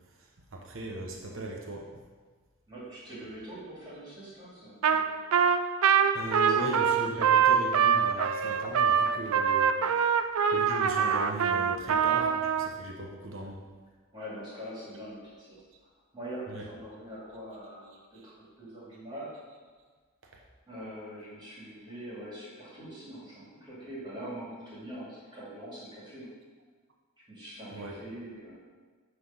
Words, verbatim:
Après, euh, cet appel avec toi. Ouais, tu t'es levé tôt pour faire une sieste là ça... Euh, ouais, je suis invité avec lui euh, ce matin, vu que, euh, vu que je me suis endormi euh, très tard, du coup ça fait que j'ai pas beaucoup dormi. Ouais, dans ce cas-là, c'est bien une petite sieste. Moi, hier, je me suis Ouais. endormi à quoi? Peut-être deux heures du mat. Euh, je me suis levé ouais, super tôt aussi, donc je suis un peu claqué. Bah là, moi, pour tenir, hein, c'est le carburant, c'est le café, hein. Je me suis fait un Ouais. café. euh,